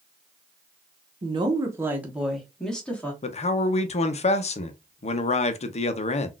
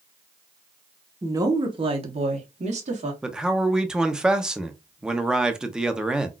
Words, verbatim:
"No," replied the boy, mystified. "But how are we to unfasten it when arrived at the other end?"